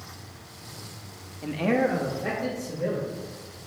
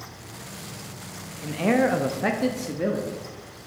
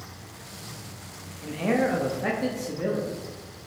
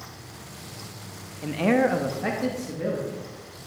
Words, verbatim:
An air of affected civility